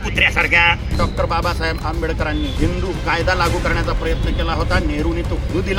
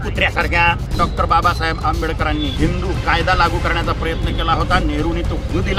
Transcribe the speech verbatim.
कुत्र्यासारख्या. Doctor Babasaheb आंबेडकरांनी हिंदू कायदा लागू करण्याचा प्रयत्न केला होता. नेहरूंनी तो हुकू दिला.